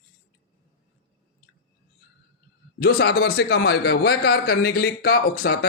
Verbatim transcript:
जो सात वर्ष से कम आयु का है वह कार्य करने के लिए का उकसाता